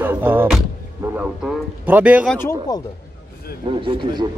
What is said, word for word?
Пробеги qancha bo'lib qoldi?